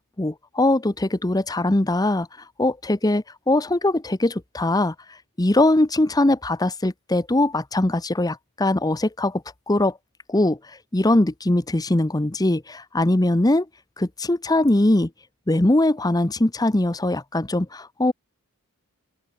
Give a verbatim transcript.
뭐 "어 너 되게 노래 잘한다. 어 되게 어 성격이 되게 좋다." 이런 칭찬을 받았을 때도 마찬가지로 약간 어색하고 부끄럽고 이런 느낌이 드시는 건지 아니면은 그 칭찬이 외모에 관한 칭찬이어서 약간 좀 어